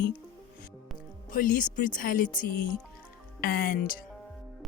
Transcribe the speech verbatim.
police brutality, and